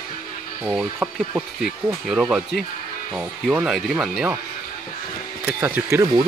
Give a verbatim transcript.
어, 커피 포트도 있고 여러가지 어, 귀여운 아이들이 많네요. 백사 집게를 모두